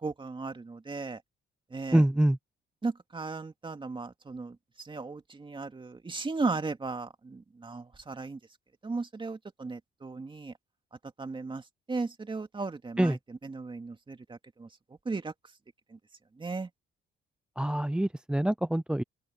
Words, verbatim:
効果があるので、ええ、うんうん。なんか簡単な、まあ、そのですね、お家にある石があれば、なおさらいいんですけれども、それをちょっと熱湯に温めまして、それをタオルでええ。巻いて目の上に乗せるだけでもすごくリラックスできるんですよね。ああ、いいですね。なんかほんと